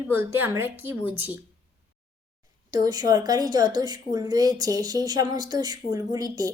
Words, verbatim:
বলতে আমরা কি বুঝি? তো সরকারি যত স্কুল রয়েছে সেই সমস্ত স্কুলগুলিতে